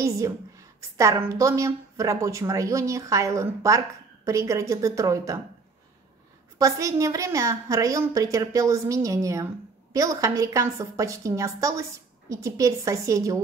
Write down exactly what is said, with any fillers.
в старом доме в рабочем районе Хайленд-Парк в пригороде Детройта. В последнее время район претерпел изменения. Белых американцев почти не осталось, и теперь соседи